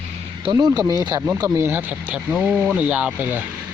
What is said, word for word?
ตรงนู้นก็มีแถบนู้นก็มีนะครับแถบแถบนู้นยาวไปเลย